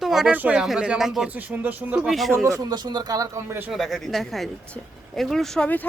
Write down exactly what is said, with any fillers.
তো অর্ডার করে ফেলেন। আমরা যেমন বলছি সুন্দর সুন্দর কথা বলবো, সুন্দর সুন্দর কালার কম্বিনেশনে দেখাই দিচ্ছি দেখাই দিচ্ছি এগুলো সবই